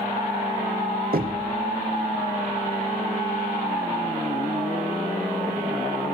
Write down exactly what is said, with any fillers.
(no speech)